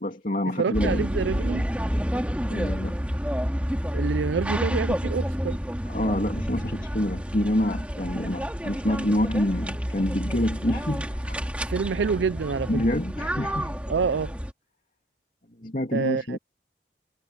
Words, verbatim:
بس ما ما اتفرجت عليه تقريبا. اه اللي ليوناردو ده بيحكي اوسكار. اه لا مش اوسكار كتير انا يعني مش سمعت ان هو كان كان بيتكلم فيلم حلو جدا على فكره. بجد؟ اه اه سمعت ان هو